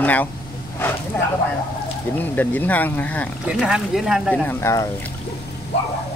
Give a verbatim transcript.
nào? Vĩnh Đình Vĩnh Hân. Vĩnh Hân Vĩnh Hân đây. Vĩnh Hân ờ.